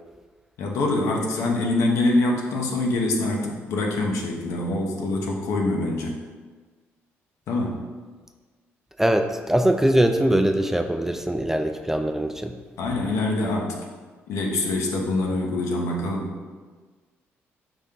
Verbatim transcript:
Ya doğru, artık sen elinden geleni yaptıktan sonra gerisini artık bırakıyorum şeklinde. O, o da çok koymuyor bence. Değil mi? Evet. Aslında kriz yönetimi böyle de şey yapabilirsin ilerideki planların için. Aynen, ileride artık ileriki süreçte bunları uygulayacağım bakalım.